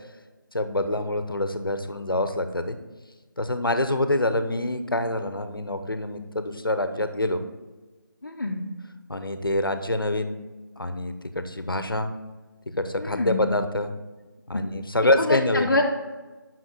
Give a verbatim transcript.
च्या बदलामुळं थोडंसं घर सोडून जावंच लागतं ते. तसंच माझ्यासोबतही झालं. मी काय झालं ना, मी नोकरीनिमित्त दुसऱ्या राज्यात गेलो हं. आणि ते राज्य नवीन आणि तिकडची भाषा, तिकडचं हं. खाद्यपदार्थ आणि सगळंच एकूणच काही नवीन. सगळं